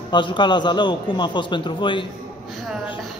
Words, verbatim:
Ați jucat la Zalău, cum a fost pentru voi? Da,